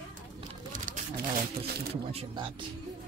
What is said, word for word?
And I want to see too much in that.